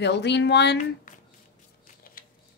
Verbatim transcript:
building one.